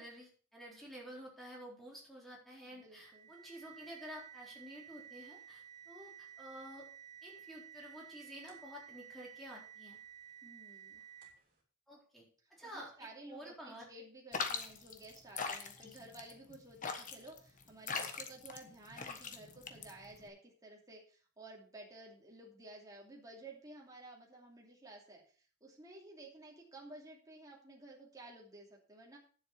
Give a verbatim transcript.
Energy level होता है वो बूस्ट हो जाता है। एंड बिल्कुल। उन चीज़ों के लिए अगर आप पैशनेट होते हैं तो इन फ्यूचर वो चीज़ें ना बहुत निखर के आती हैं। हुँ। ओके, अच्छा मतलब सारे एक लोग और बात। अप्रिशिएट भी करते हैं जो गेस्ट आते हैं, फिर घर वाले भी खुश होते हैं कि चलो हमारे बच्चों का थोड़ा ध्यान है कि घर को सजाया जाए किस तरह से और बेटर लुक दिया जाए। अभी बजट भी हमारा मतलब हम मिडिल क्लास है, उसमें ही देखना है कि कम बजट पे ही हम अपने घर को क्या लुक दे सकते हैं, वरना